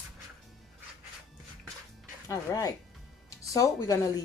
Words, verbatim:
All right, so we're gonna leave